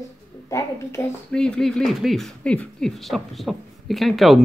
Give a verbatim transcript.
Better because... Leave, leave, leave, leave, leave, leave. Stop, stop. You can't go.